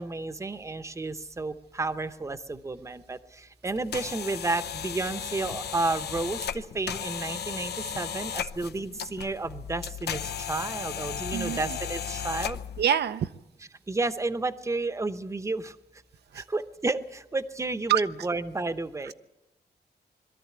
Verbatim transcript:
amazing and she is so powerful as a woman. But in addition with that, Beyonce uh, rose to fame in nineteen ninety-seven as the lead singer of Destiny's Child. Oh, do you know Destiny's Child? Yeah. Yes, and what year? Oh, you, you what year, what year you were born, by the way?